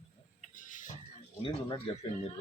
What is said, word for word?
ఉన్నది ఉన్నట్టు చెప్పండి మీరు.